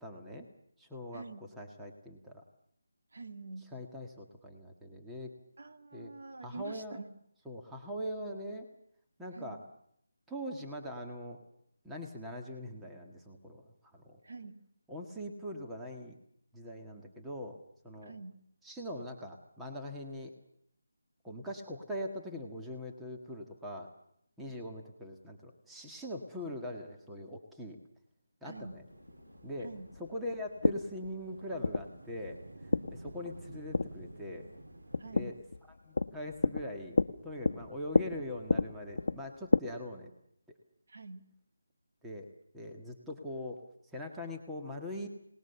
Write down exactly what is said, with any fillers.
たのね、小学校はい。最初入ってみたら。はい。機械体操とか苦手で。で、で、ああ、い母親、ましたね。そう、母親はね、なんはい。か、当時まだあの、何せななじゅうねんだいなんで、その頃は。あの、はい。温水プールとかない時代なんだけど、その、はい。市のなんか真ん中辺に、こう昔国体やった時のごじゅうメートルプールとか、にじゅうごメートルプール、なんていうの、市市のプールがあるじゃない、そういう大きい、があはい。ったのね。で、はい。そこでやってるスイミングクラブがあって、でそこに連れてってくれて、はい。で、さんかげつぐらい、とにかく、まあ、泳げるようになるまで、まあ、ちょっとやろうねって。はい。で、で、ずっとこう、背中にこう、丸い